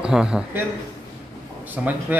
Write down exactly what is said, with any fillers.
हाँ हाँ फिर समझ